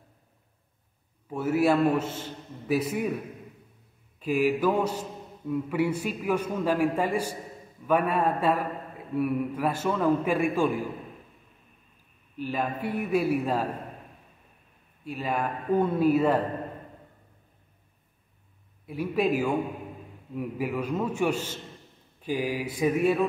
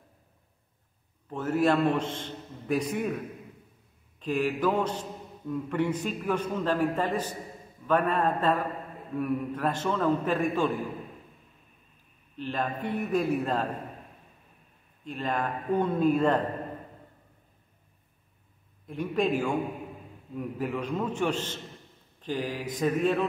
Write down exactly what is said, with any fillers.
podríamos decir que dos principios fundamentales van a dar razón a un territorio: la fidelidad y la unidad. El imperio, de los muchos que se dieron,